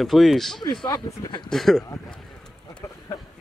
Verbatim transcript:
Please. Somebody stop this man.